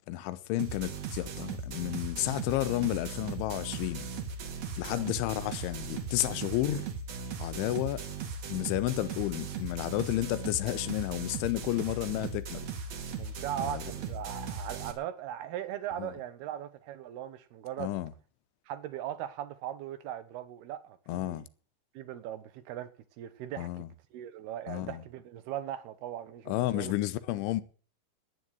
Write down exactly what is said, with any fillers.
يعني حرفيا كانت من ساعة رويال رامبل ألفين وأربعة وعشرين لحد شهر عشرة، يعني تسع شهور عداوة زي ما انت بتقول، من العداوات اللي انت بتزهقش منها ومستني كل مرة انها تكمل. ممتعة عداوات، هي دي العداوات يعني دي العداوات الحلوة اللي هو مش مجرد آه. حد بيقاطع حد في عرضه ويطلع يضربه، لا اه في بيلد اب، في كلام كتير، في ضحك آه. كتير، اللي هو يعني ضحك بالنسبة لنا احنا طبعا مش اه مش بالنسبة لهم هم.